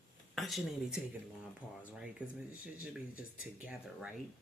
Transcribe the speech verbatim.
I shouldn't be taking long pause, right? Because it should be just together, right?